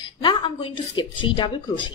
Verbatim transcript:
Now I'm going to skip three double crochet.